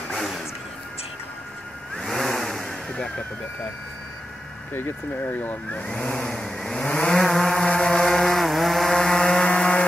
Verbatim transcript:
Back up a bit, Ty. Okay, get some aerial of them though.